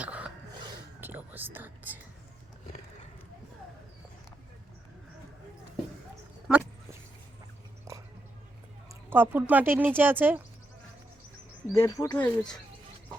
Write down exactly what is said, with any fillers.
দেখো কি অবস্থা হচ্ছে। ক ফুট মাটির নিচে আছে? দেড় ফুট হয়ে গেছে।